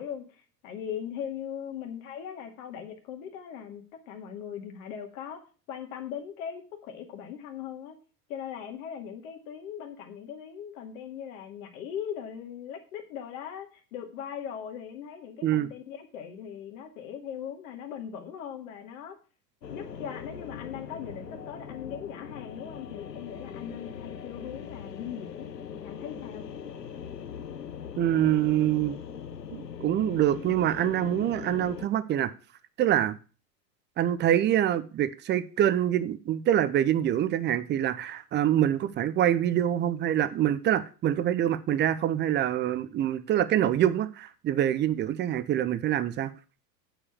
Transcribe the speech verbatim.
luôn. Tại vì theo như mình thấy á, là sau đại dịch Covid á, là tất cả mọi người họ đều có quan tâm đến cái sức khỏe của bản thân hơn á. Cho nên là em thấy là những cái tuyến bên cạnh những cái tuyến content như là nhảy rồi lách đích đồ đó được viral, thì em thấy những cái Ừ. content giá trị thì nó sẽ theo hướng là nó bền vững hơn, và nó giúp cho nếu như mà anh đang có dự định sắp tới là anh gắn nhỏ hàng đúng không, thì em nghĩ là anh nên theo theo hướng là dinh dưỡng. Anh thấy sao? Ừm, cũng được, nhưng mà anh đang muốn anh đang thắc mắc vậy nè, tức là anh thấy ờ, việc xây kênh dinh, tức là về dinh dưỡng chẳng hạn, thì là ờ, mình có phải quay video không, hay là mình tức là mình có phải đưa mặt mình ra không, hay là ừm, tức là cái nội dung á về dinh dưỡng chẳng hạn thì là mình phải làm sao?